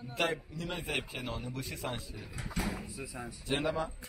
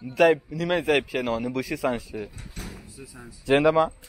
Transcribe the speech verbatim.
你在里面在骗我，那不是三十，是三十，真的吗？